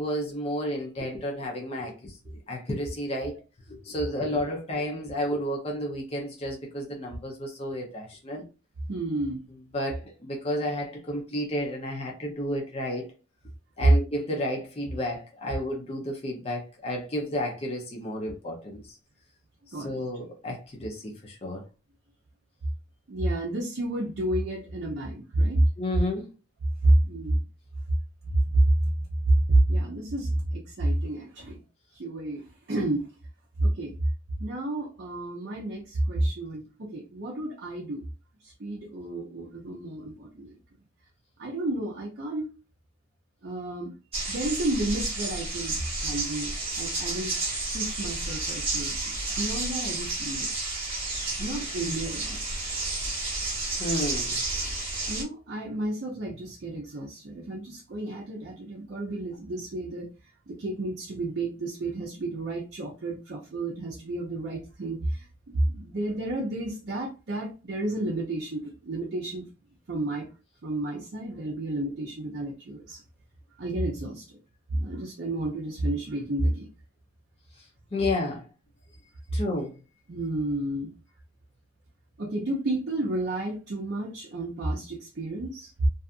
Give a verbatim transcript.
was more intent on having my accu- accuracy right. So the- a lot of times I would work on the weekends just because the numbers were so irrational. Hmm. But because I had to complete it and I had to do it right and give the right feedback, I would do the feedback. I'd give the accuracy more importance. Got it. So accuracy for sure. Yeah, and this you were doing it in a bank, right? Mm-hmm. Hmm. Yeah, this is exciting actually. Q A. Okay. Now, uh, my next question would okay, what would I do? Speed or whatever more important than accurate? I don't know. I can't. Um, there is a limit that I can handle. I, I will push myself for accuracy. Beyond that, I just leave it. I'm not over about it. Hmm. You know, I myself like just get exhausted. If I'm just going at it, at it, I've got to be this this way. The the cake needs to be baked this way. It has to be the right chocolate truffle. It has to be of the right thing. There, there are this that that there is a limitation to limitation from my from my side. There'll be a limitation to that accuracy. I'll get exhausted. I just then want to just finish baking the cake. Yeah, true. Hmm. Okay. Do people rely too much on past experience?